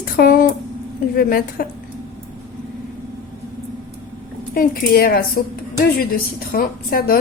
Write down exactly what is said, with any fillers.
citron, je vais mettre une cuillère à soupe de jus de citron. Ça donne